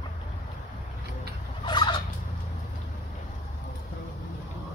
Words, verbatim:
(no speech)